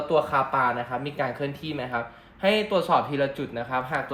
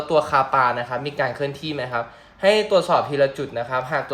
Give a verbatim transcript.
ตัวคาปานะครับมีการเคลื่อนที่ไหมครับให้ตรวจสอบทีละจุดนะครับหาก